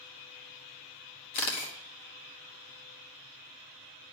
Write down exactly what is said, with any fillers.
(no speech)